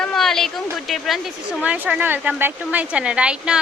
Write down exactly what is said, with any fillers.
Assalamualaikum, good day everyone. This is Sumaya Sharna. Welcome back to my channel. Right now